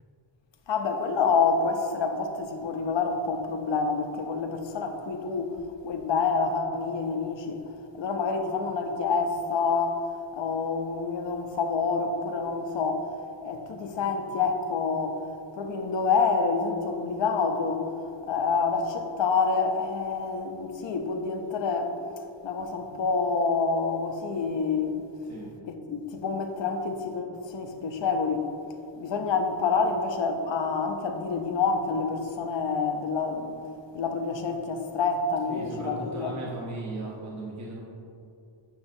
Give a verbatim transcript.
Vabbè, quello può essere, a volte si può rivelare un po' un problema perché con le persone a cui tu vuoi bene, la famiglia, gli amici, loro magari ti fanno una richiesta o mi chiedono un favore oppure non lo so, e tu ti senti, ecco, proprio in dovere, ti senti obbligato eh, ad accettare, eh, sì, può diventare una cosa un po' così e ti può mettere anche in situazioni spiacevoli. Bisogna imparare invece a, anche a dire di no anche alle persone della, della propria cerchia stretta, Sì, amici, soprattutto la mia famiglia, quando mi chiedono